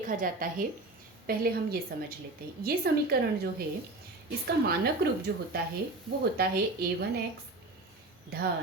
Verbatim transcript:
लिखा जाता है, पहले हम ये समझ लेते हैं। ये समीकरण जो है इसका मानक रूप जो होता है वो होता है ए वन एक्स धन